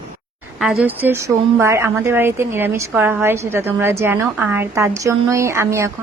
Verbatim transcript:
আজ হচ্ছে সোমবার, আমাদের বাড়িতে নিরামিষ করা হয় সেটা তোমরা জানো, আর তার জন্যই আমি এখন